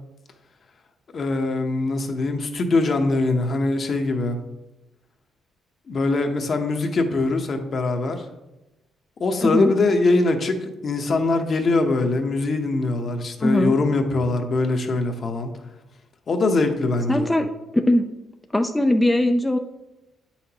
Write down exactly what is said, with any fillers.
Ee, Nasıl diyeyim, stüdyo canlı yayını, hani şey gibi, böyle mesela müzik yapıyoruz hep beraber. O Hı sırada bir hı. de yayın açık, insanlar geliyor, böyle müziği dinliyorlar, işte Hı hı. yorum yapıyorlar, böyle şöyle falan. O da zevkli bence. Zaten aslında hani bir yayıncı